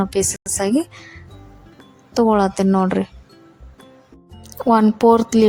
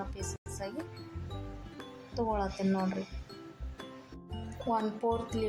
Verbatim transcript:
Pieces ಆಗಿ ತೊಗೊಳತ್ತೀನಿ ನೋಡ್ರಿ. One fourth